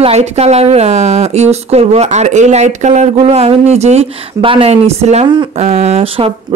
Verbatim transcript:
Light colour use করব। আর এই light কালারগুলো আমি নিজেই বানায় নিয়েছিলাম সব